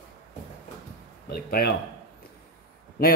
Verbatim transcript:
Balik tayo.